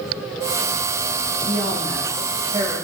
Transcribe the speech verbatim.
Beyond that, there